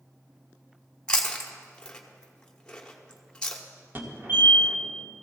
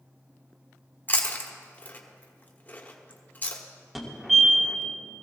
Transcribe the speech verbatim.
(no speech)